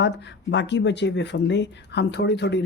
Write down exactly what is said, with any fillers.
बाद बाकी बचे हुए फंदे हम थोड़ी थोड़ी